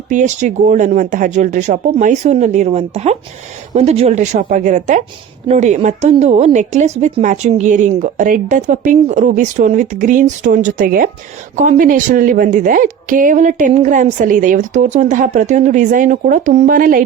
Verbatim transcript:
P S G gold ಅನ್ನುವಂತಹ jewellery shop ಮೈಸೂರಿನಲ್ಲಿ ಇರುವಂತಹ ಒಂದು ಜ್ಯುವೆಲ್ರಿ ಶಾಪ್ ಆಗಿರುತ್ತೆ. ನೋಡಿ ಮತ್ತೊಂದು necklace with matching earring, red ಅಥವಾ pink Ruby stone with green stone ಜೊತೆಗೆ ಕಾಂಬಿನೇಷನ್ ಅಲ್ಲಿ ಬಂದಿದೆ. ಕೇವಲ ಟೆನ್ ಗ್ರಾಮ್ಸ್ ಅಲ್ಲಿ ಇದೆ. ಇವತ್ತು ತೋರಿಸುವಂತಹ ಪ್ರತಿಯೊಂದು ಡಿಸೈನ್ ಕೂಡ ತುಂಬಾನೇ ಲೈಟ್